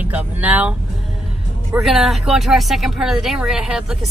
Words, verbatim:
Of. Now we're gonna go on to our second part of the day and we're gonna head up the casino.